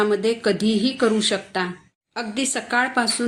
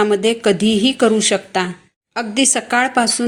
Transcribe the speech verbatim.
मध्ये कधीही करू शकता. अगदी सकाळपासून